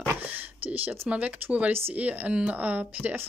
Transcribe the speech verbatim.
die ich jetzt mal wegtue, weil ich sie eh in äh, P D F